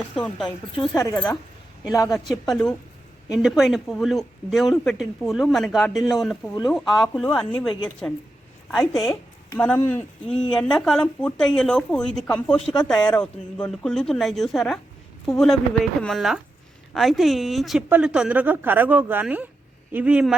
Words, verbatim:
చేస్తూ ఉంటాం. ఇప్పుడు చూసారు కదా, ఇలాగ చిప్పలు, ఎండిపోయిన పువ్వులు, దేవుడికి పెట్టిన పువ్వులు, మన గార్డెన్లో ఉన్న పువ్వులు, ఆకులు అన్నీ వేయచ్చండి. అయితే మనం ఈ ఎండాకాలం పూర్తయ్యేలోపు ఇది కంపోస్ట్గా తయారవుతుంది. ఇగోండి కుళ్ళుతున్నాయి చూసారా పువ్వులు అవి వేయటం వల్ల. అయితే ఈ చిప్పలు తొందరగా కరగవు, కానీ ఇవి